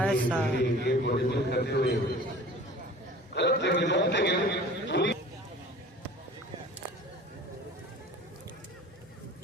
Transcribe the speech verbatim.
ऐसा